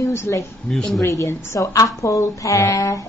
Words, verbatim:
muesli Muesli. ingredient. So apple, pear,